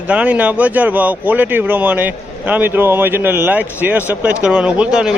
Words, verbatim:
ધાણીના બજાર ભાવ ક્વોલિટી પ્રમાણે આ મિત્રો અમારી ચેનલ લાઇક શેર સબસ્ક્રાઈબ કરવાનું ભૂલતા નહીં.